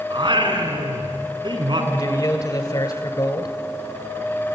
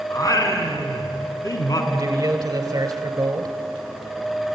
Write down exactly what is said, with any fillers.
Arr! Uy, Do mon. you yield to the thirst for gold?